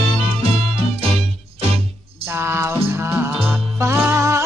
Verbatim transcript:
ดาวขาดฟ้า